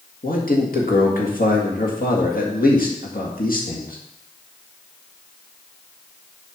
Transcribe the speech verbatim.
Why didn't the girl confide in her father at least about these things?